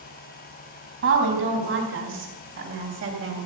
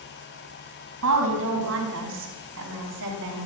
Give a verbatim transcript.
Polly don't like us, that man said then.